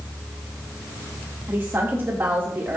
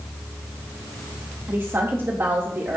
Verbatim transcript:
Be sunk into the bowels of the earth.